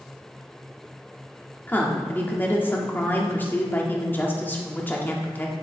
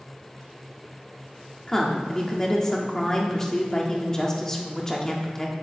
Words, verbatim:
Come, have you committed some crime pursued by human justice from which I can't protect you?